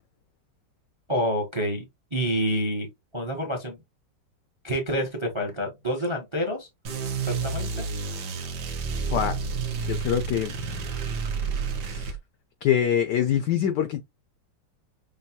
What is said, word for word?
Ok, y una formación, ¿qué crees que te falta? ¿Dos delanteros exactamente? Fua, yo creo que, que es difícil porque